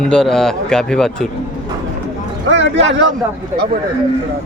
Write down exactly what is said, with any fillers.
সুন্দর গাভী বাছুর।